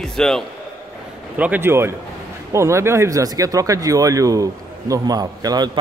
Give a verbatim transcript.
Revisão. Troca de óleo. Bom, não é bem uma revisão, isso aqui é troca de óleo normal. Aquela